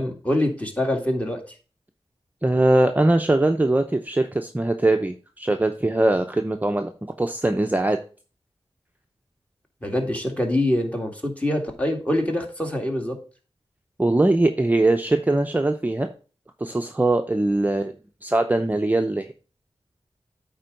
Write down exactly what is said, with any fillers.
قول لي بتشتغل فين دلوقتي؟ آه، أنا شغال دلوقتي في شركة اسمها تابي، شغال فيها خدمة عملاء مختصة نزاعات. بجد الشركة دي انت مبسوط فيها؟ طيب قول لي كده اختصاصها ايه بالظبط؟ والله هي الشركة اللي أنا شغال فيها اختصاصها المساعدة المالية